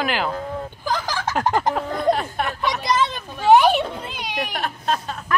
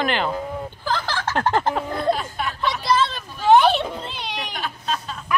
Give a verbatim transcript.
now. I got a baby!